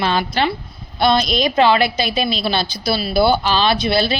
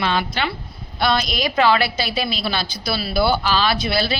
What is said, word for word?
మాత్రం ఏ ప్రోడక్ట్ అయితే మీకు నచ్చుతుందో ఆ జ్యువెలరీ